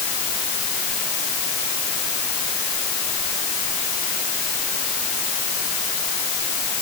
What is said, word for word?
(no speech)